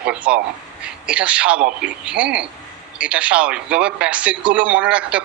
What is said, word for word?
কম, এটা স্বাভাবিক। হ্যাঁ, এটা স্বাভাবিক। তবে প্যাসেজ গুলো মনে রাখতে